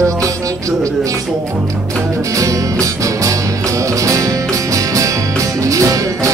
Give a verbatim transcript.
Good